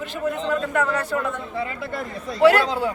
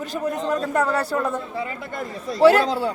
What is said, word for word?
പുരുഷ പോലീസുമാർക്ക് എന്താ അവകാശമുള്ളത്? ഒരു